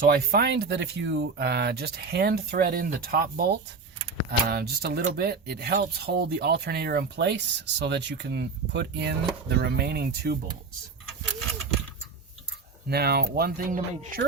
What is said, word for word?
So I find that if you uh, just hand thread in the top bolt uh, just a little bit, it helps hold the alternator in place so that you can put in the remaining two bolts. Now, one thing to make sure